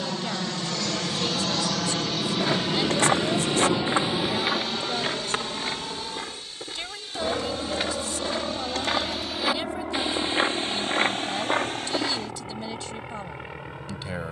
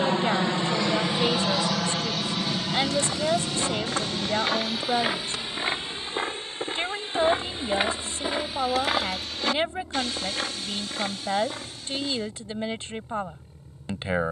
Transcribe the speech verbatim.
down to their faces and their nails became their own products. During thirteen years, superpower had in every conflict been compelled to yield to the military power. Terror.